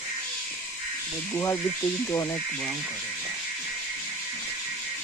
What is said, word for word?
গুহার ভিতরে কিন্তু অনেক ভয়ঙ্কর।